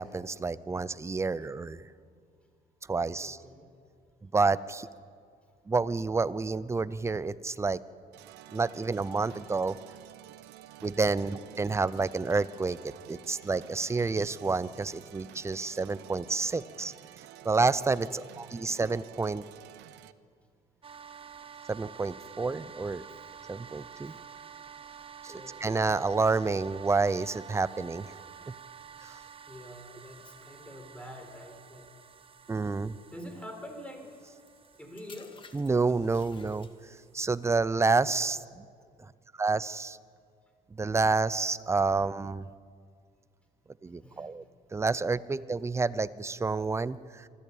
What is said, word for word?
happens like once a year or twice. But he, what we what we endured here, it's like not even a month ago. We then then have like an earthquake. It, it's like a serious one because it reaches seven point six. The last time it's only seven point seven point four or seven point two. So it's kind of alarming. Why is it happening? Yeah, that's kind of bad, right? Mm. Does it happen like this every year? No, no, no. So the last, last, the last, um, what do you call it? The last earthquake that we had, like the strong one,